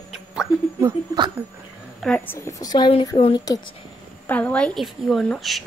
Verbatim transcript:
Alright, so if you're swearing if you're only kids. By the way, if you're not sure